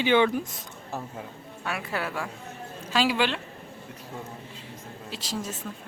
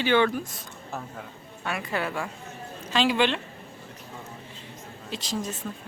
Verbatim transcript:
Gidiyordunuz? Ankara. Ankara'dan. Hangi bölüm? Üçüncü sınıf.